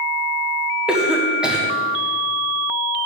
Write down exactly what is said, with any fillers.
(no speech)